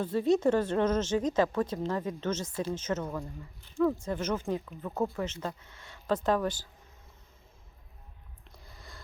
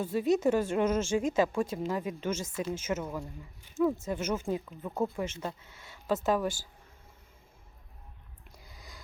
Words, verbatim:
розовіти, рожевіти, а потім навіть дуже сильно червоними. Ну, це в жовтні викопуєш, да, поставиш